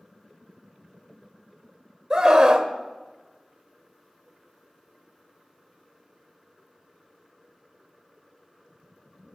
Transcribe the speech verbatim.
(no speech)